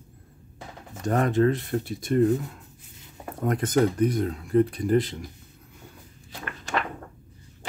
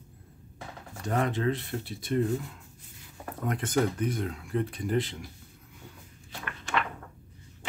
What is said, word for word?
Dodgers fifty-two. Like I said, these are good condition.